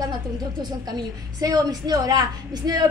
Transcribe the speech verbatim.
Notre Dame, ton caminho. Senhor, me ensinei a orar, me ensinei a